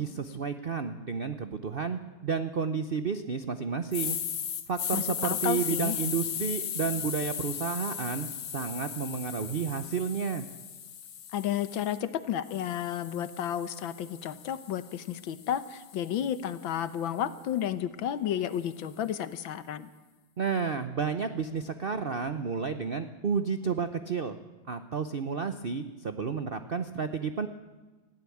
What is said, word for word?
disesuaikan dengan kebutuhan dan kondisi bisnis masing-masing. Faktor Masuk seperti bidang industri dan budaya perusahaan sangat memengaruhi hasilnya. Ada cara cepet nggak ya buat tahu strategi cocok buat bisnis kita, jadi tanpa buang waktu dan juga biaya uji coba besar-besaran? Nah, banyak bisnis sekarang mulai dengan uji coba kecil atau simulasi sebelum menerapkan strategi pen